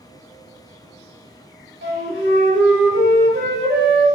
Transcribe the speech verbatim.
(no speech)